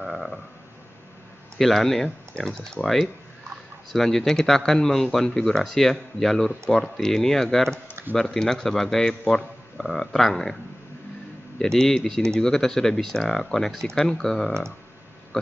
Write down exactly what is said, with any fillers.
uh, VLAN ya yang sesuai. Selanjutnya kita akan mengkonfigurasi ya jalur port ini agar bertindak sebagai port uh, terang ya. Jadi di sini juga kita sudah bisa koneksikan ke